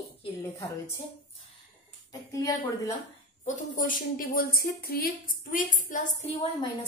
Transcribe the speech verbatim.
কি লেখা রয়েছে এটা ক্লিয়ার করে দিলাম। প্রথম কোশ্চেনটি বলছে three x two x plus three Y minus